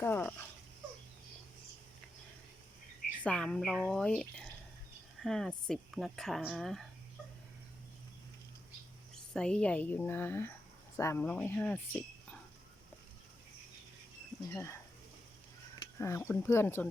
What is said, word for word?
ก็สามร้อยห้าสิบนะคะไซส์ใหญ่อยู่นะสามร้อยห้าสิบนะคะเพื่อนๆสน